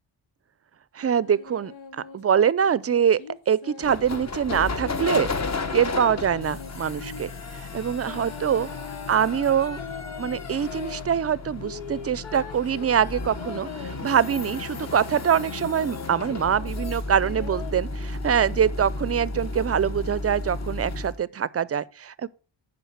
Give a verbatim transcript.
হ্যাঁ, দেখুন আ বলে না যে এ একই ছাদের নিচে না থাকলে টের পাওয়া যায় না মানুষকে। এবং হয়তো আমিও মানে এই জিনিসটাই হয়তো বুঝতে চেষ্টা করিনি আগে কখনো। ভাবিনি। শুধু কথাটা অনেক সময় আমার মা বিভিন্ন কারণে বলতেন, হ্যাঁ? যে তখনই একজনকে ভালো বোঝা যায় যখন একসাথে থাকা যায়। আ